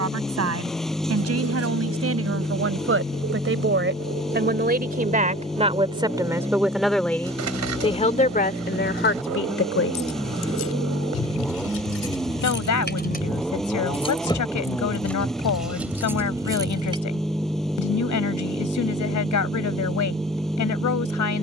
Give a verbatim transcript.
Robert's side, and Jane had only standing room for one foot, but they bore it. And when the lady came back, not with Septimus, but with another lady, they held their breath and their hearts beat thickly. No, that wouldn't do, said Cyril. Let's chuck it and go to the North Pole, or somewhere really interesting. To new energy as soon as it had got rid of their weight, and it rose high in